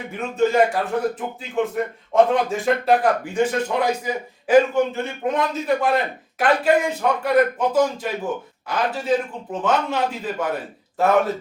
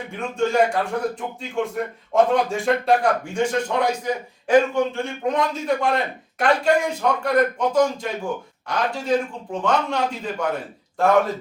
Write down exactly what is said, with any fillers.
বিরুদ্ধে যায় কারোর সাথে চুক্তি করছে অথবা দেশের টাকা বিদেশে সরাইছে, এরকম যদি প্রমাণ দিতে পারেন কালকেই এই সরকারের পতন চাইবো। আর যদি এরকম প্রমাণ না দিতে পারেন তাহলে